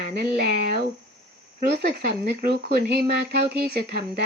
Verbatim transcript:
นั่นแล้วรู้สึกสำนึกรู้คุณให้มากเท่าที่จะทำได้